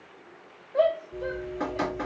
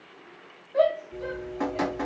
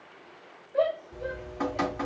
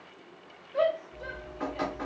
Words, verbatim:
(no speech)